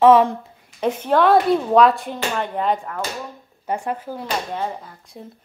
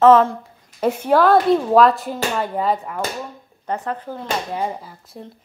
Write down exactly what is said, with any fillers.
Um, if y'all be watching my dad's album, that's actually my dad's accent.